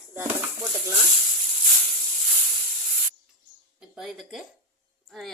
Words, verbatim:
இதை அதில் போட்டுக்கலாம். இப்போ இதுக்கு